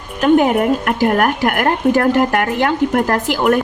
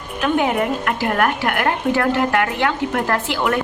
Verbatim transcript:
Tembereng adalah daerah bidang datar yang dibatasi oleh